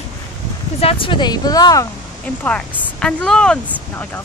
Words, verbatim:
because that's where they belong, in parks and lawns. No,